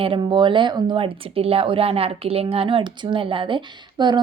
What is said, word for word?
നേരം പോലെ ഒന്നും അടിച്ചിട്ടില്ല. ഒരു അനാർക്കലി എങ്ങാനും അടിച്ചു എന്നല്ലാതെ വേറെ